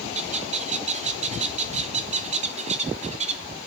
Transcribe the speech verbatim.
(no speech)